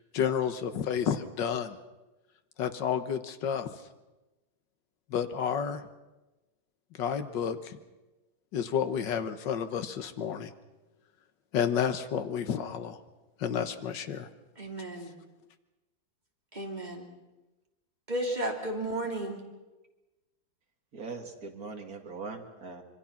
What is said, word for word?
generals of faith have done. That's all good stuff. But our guidebook is what we have in front of us this morning. And that's what we follow. And that's my share. Amen. Amen. Bishop, good morning. Yes, good morning, everyone. Uh,